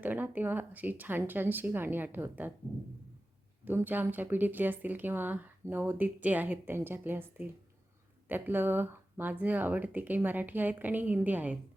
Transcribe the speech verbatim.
तर ना तेव्हा अशी छान छानशी गाणी आठवतात. तुमच्या आमच्या पिढीतली असतील किंवा नवोदित जे आहेत त्यांच्यातले असतील. त्यातलं माझं आवडते काही मराठी आहेत आणि हिंदी आहेत.